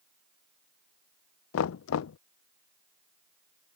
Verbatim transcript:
(no speech)